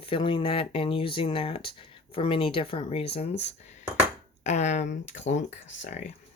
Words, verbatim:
filling that and using that for many different reasons. Um, clunk, sorry.